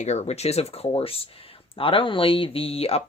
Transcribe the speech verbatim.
which is, of course, not only the